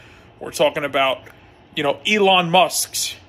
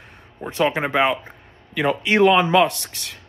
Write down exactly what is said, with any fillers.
We're talking about, you know, Elon Musk's